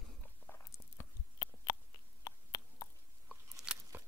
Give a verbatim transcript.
(no speech)